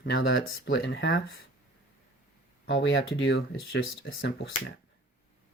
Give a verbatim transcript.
Now that it's split in half, all we have to do is just a simple snap.